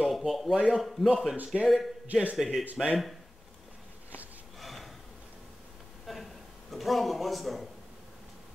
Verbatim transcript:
Old pot rail, nothing scary, just the hits, ma'am. The problem was, though,